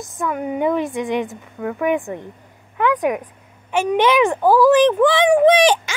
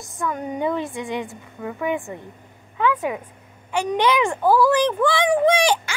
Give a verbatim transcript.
Some noises is purposely hazardous, and there's only one way out.